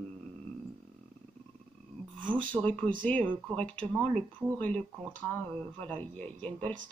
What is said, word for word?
vous saurez poser euh, correctement le pour et le contre. Hein. Euh, voilà, il y, a, il y a une belle